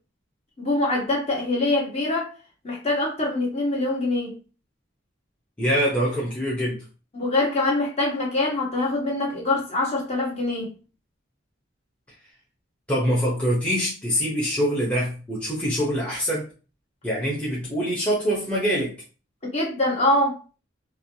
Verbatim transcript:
بمعدات تأهيلية كبيرة، محتاج أكتر من اتنين مليون جنيه. يا ده رقم كبير جدا. وغير كمان محتاج مكان، هت- هياخد منك إيجار عشر تلاف جنيه. طب ما فكرتيش تسيبي الشغل ده وتشوفي شغل احسن؟ يعني انت بتقولي شاطرة في مجالك. جدا اه.